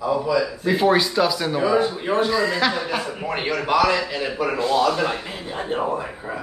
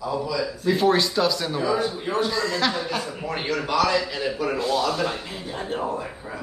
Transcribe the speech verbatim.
I would put... See, before he stuffs in the yours, wall. Yours would have been so disappointing. You would have bought it and then put it in the wall. I'd be like, man, dude, I did all that crap.